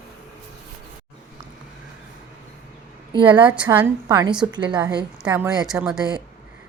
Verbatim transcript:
याला छान पाणी सुटलेलं आहे, त्यामुळे याच्यामध्ये